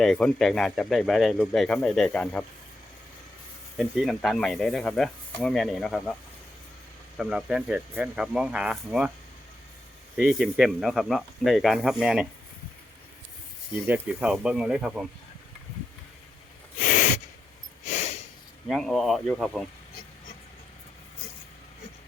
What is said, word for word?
ได้คนแปลกหน้าจับได้ใบได้รูปได้ครับได้ได้การครับเป็นสีน้ำตาลใหม่ได้นะครับเด้องัวแม่นี่นะครับเนาะสำหรับแฟนเพจแฟนครับมองหางัวสีเข้มๆนะครับเนาะได้การครับแม่นี่หยิบเด็ดหยิบเข่าเบิ้งมาเลยครับผมยังอ่อๆอยู่ครับผม